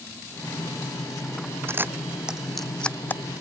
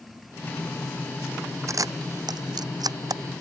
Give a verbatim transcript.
(no speech)